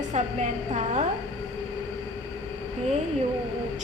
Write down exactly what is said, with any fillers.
submental. Okay, yung